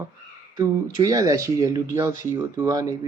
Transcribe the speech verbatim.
သူကြွေးရတဲ့ရှိတဲ့လူတယောက်စီကိုသူကနေ